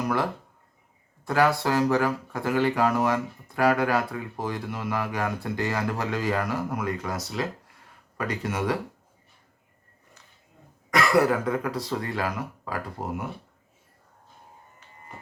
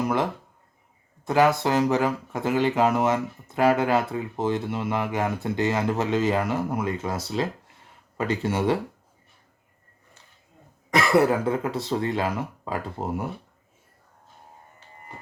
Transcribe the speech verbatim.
നമ്മൾ ഉത്തരാ സ്വയംവരം കഥകളി കാണുവാൻ ഉത്രാട രാത്രിയിൽ പോയിരുന്നു എന്ന ഗാനത്തിൻ്റെ അനുപല്ലവിയാണ് നമ്മൾ ഈ ക്ലാസ്സിൽ പഠിക്കുന്നത്. രണ്ടരക്കെട്ട് ശ്രുതിയിലാണ് പാട്ട് പോകുന്നത്.